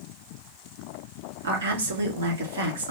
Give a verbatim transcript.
Our absolute lack of facts